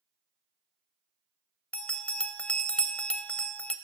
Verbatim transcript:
(no speech)